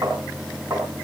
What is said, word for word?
(no speech)